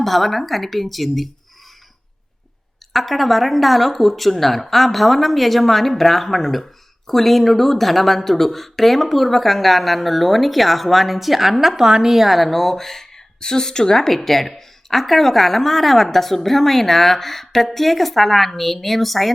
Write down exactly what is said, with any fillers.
భవనం కనిపించింది. అక్కడ వరండాలో కూర్చున్నాను. ఆ భవనం యజమాని బ్రాహ్మణుడు, కులీనుడు, ధనవంతుడు. ప్రేమపూర్వకంగా నన్ను లోనికి ఆహ్వానించి అన్న పానీయాలను సుష్టుగా పెట్టాడు. అక్కడ ఒక అలమార వద్ద శుభ్రమైన ప్రత్యేక స్థలాన్ని నేను శయన